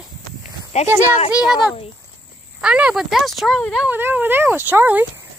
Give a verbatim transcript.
That's not see Charlie. How the, I know, but that's Charlie. That over there, over there was Charlie.